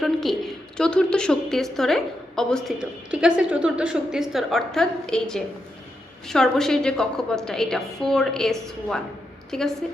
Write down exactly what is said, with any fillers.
Neutron কি চতুর্থ শক্তি স্তরে অবস্থিত। ঠিক আছে, চতুর্থ শক্তি স্তর অর্থাৎ এই যে সর্বশেষ যে কক্ষপথটা এটা ফোর এস ওয়ান। ঠিক আছে।